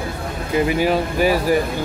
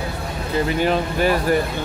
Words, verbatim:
que vinieron desde